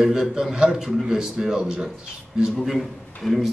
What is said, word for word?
devletten her türlü desteği alacaktır. Biz bugün elimizde